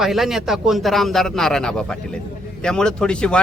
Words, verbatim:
पहिला नेता कोण तर आमदार नारायणआबा पाटील आहेत. त्यामुळे थोडीशी वाढ